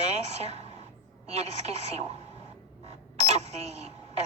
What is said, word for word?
E ele esqueceu. Esse